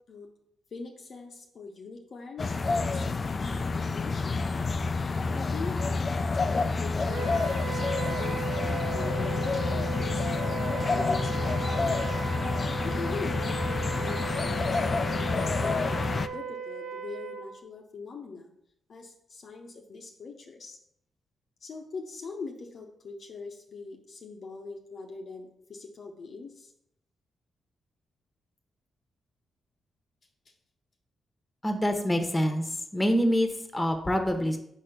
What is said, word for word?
to phoenixes or unicorns. Interpreted rare natural phenomena as signs of these creatures. So, could some mythical creatures be symbolic rather than physical beings? Uh, that makes sense. Many myths are probably